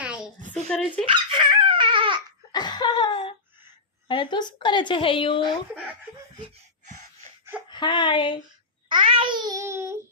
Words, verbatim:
શું કરે છે? અરે તું શું કરે છે હેયુ? હાય.